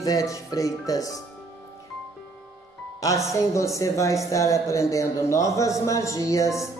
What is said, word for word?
Ivete Freitas. Assim você vai estar aprendendo novas magias